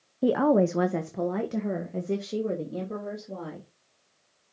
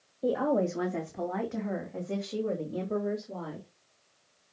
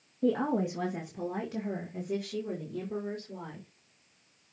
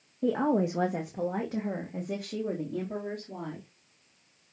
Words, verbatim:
He always was as polite to her as if she were the emperor's wife.